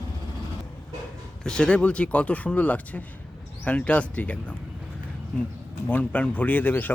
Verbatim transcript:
তো সেটাই বলছি, কত সুন্দর লাগছে, ফ্যান্টাস্টিক, একদম মন প্রাণ ভরিয়ে দেবে সব।